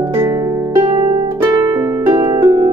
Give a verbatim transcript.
(no speech)